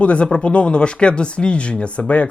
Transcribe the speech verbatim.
буде запропоновано важке дослідження себе як